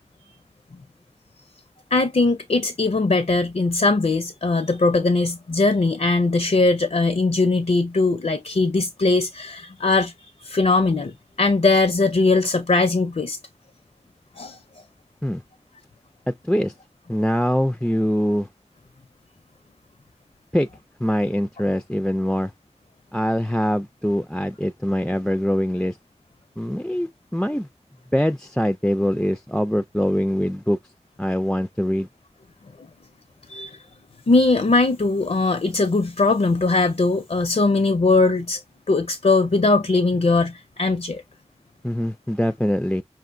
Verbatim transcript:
I think it's even better in some ways. Uh, the protagonist's journey and the shared uh, ingenuity to like he displays are phenomenal, and there's a real surprising twist. Hmm. A twist. Now you pick my interest even more. I'll have to add it to my ever growing list. May, my bedside table is overflowing with books I want to read. Me, mine too. Uh, it's a good problem to have, though. Uh, so many worlds to explore without leaving your armchair. Hmm. Definitely.